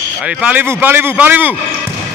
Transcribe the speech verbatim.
Allez, parlez-vous, parlez-vous, parlez-vous.